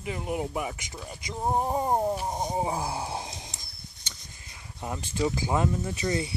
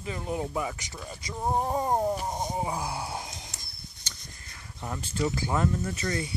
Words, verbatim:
Do a little back stretch. Oh, I'm still climbing the tree.